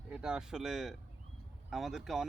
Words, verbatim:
এটা আসলে আমাদেরকে অনেক